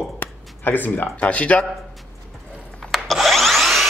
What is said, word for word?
하겠습니다. 자, 시작!